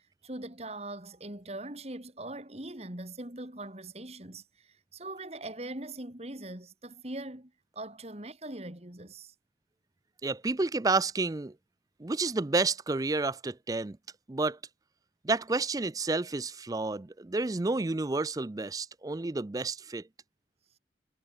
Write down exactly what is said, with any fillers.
through the talks, internships, or even the simple conversations. So, when the awareness increases, the fear automatically reduces. Yeah, people keep asking which is the best career after tenth, but that question itself is flawed. There is no universal best, only the best fit.